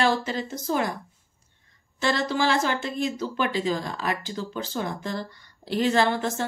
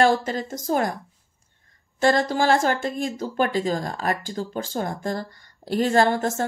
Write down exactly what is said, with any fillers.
उत्तर येतं सोळा. तर तुम्हाला असं वाटतं की ही दुप्पट येते बघा, आठची दुप्पट सोळा. तर हे जाणवत असताना